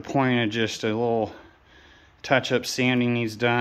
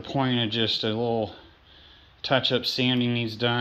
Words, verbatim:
point of just a little touch-up sanding needs done.